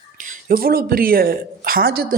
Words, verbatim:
எவ்வளோ பெரிய ஹாஜத்